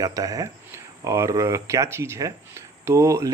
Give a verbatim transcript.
जाता है और क्या चीज़ है तो